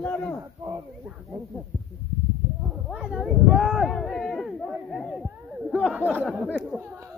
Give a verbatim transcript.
¡Vamos!